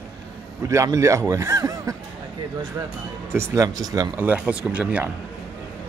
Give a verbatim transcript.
بده يعمل لي قهوة. أكيد وجبات. تسلم تسلم، الله يحفظكم جميعا.